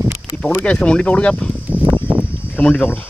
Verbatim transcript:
ये पकड़ो क्या, इसका मुंडी पकड़ो क्या आप, इसका मुंडी पकड़ो।